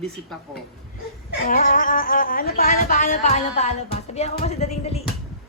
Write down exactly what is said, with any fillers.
Bisip ako. Ah, ah, ah, ah, ano pa, ano pa, ano pa, ano pa, ano pa. Sabihan ko kasi dating dali.